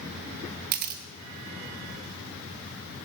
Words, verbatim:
(no speech)